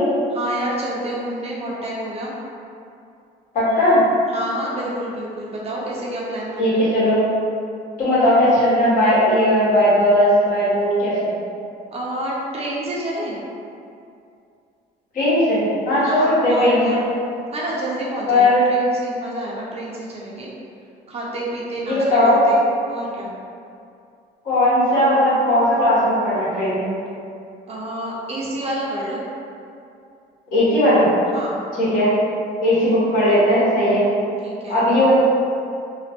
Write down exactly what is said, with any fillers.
हाँ यार चलते हैं घूमने, बहुत टाइम हो गया। पक्का। हाँ हाँ बिल्कुल बिल्कुल, बताओ कैसे क्या प्लान करना ठीक है है। चलो। तुम बताओ कैसे चलना है, बाय एयर बाय बस बाय रोड कैसे। आ, ट्रेन से चले। ट्रेन से। हाँ चल हाँ सकते हैं और ट्रेन क्या, से। है ना, जल्दी पहुंच जाएंगे पर ट्रेन से, मजा आएगा, ट्रेन से चलेंगे। खाते पीते ये नाचते बताओ गाते। और क्या। कौन सा मतलब कौन सा क्लास बुक करना है ट्रेन में। आ, एसी वाला कर लो। एसी वाला। हाँ ठीक है। एसी बुक कर लेते हैं, सही है। ठीक है। अब ये